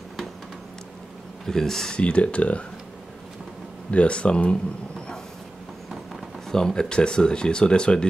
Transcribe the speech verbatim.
you can see that uh, there are some some abscesses actually, so that's why this